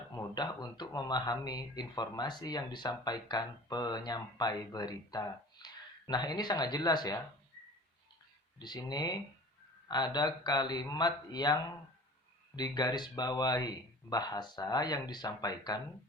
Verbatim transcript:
mudah untuk memahami informasi yang disampaikan penyampai berita. Nah, ini sangat jelas ya. Di sini ada kalimat yang digarisbawahi, bahasa yang disampaikan